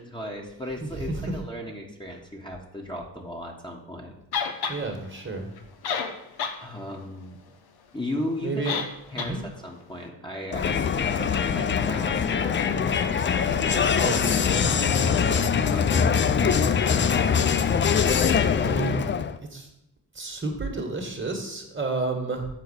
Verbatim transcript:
Twice, but it's it's like a learning experience. You have to drop the ball at some point. Yeah, for sure. Um, you you Maybe. visited Paris at some point. I. I it's super delicious. Um,